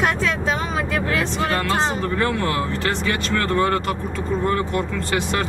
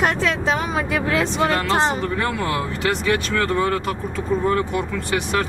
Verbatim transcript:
Dikkat et tamam mı? Debriyaj var tam. Nasıldı biliyor musun? Vites geçmiyordu böyle takur tukur böyle korkunç sesler